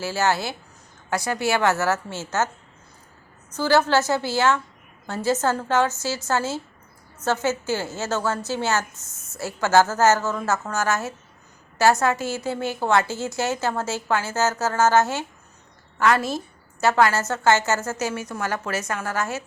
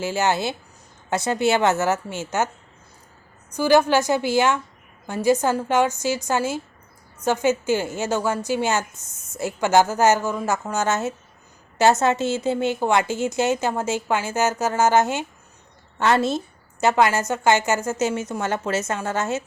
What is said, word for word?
आहे. अशा बिया बाजारात मिळतात. सूर्यफुलाच्या बिया म्हणजे सनफ्लावर सीड्स आणि सफेद तीळ या दोघांची मी आज एक पदार्थ तयार करून दाखवणार आहे. त्यासाठी इथे मी एक वाटी घेतली आहे. त्यामध्ये एक पाणी तयार करणार आहे आणि त्या पाण्याचं काय करायचं ते मी तुम्हाला पुढे सांगणार आहे.